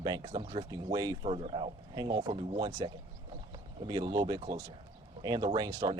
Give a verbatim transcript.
bank because I'm drifting way further out. Hang on for me one second. Let me get a little bit closer. And the rain's starting to